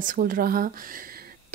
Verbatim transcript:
सूल रहा।